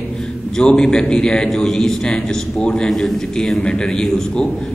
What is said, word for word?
जो भी बैक्टीरिया है, जो यीस्ट हैं, जो स्पोर्स हैं, जो डिके मैटर, ये उसको